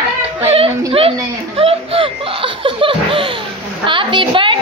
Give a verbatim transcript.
Painumin na yan. Happy birthday!